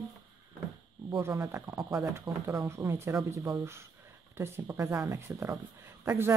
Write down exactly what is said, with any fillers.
ułożone taką okładeczką, którą już umiecie robić, bo już wcześniej pokazałam, jak się to robi. Także